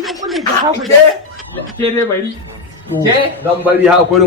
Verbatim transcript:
Ke dai bari. Ke dan bari ha